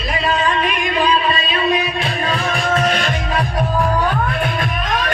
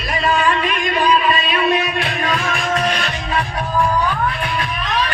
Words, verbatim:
લડાની વાત અમે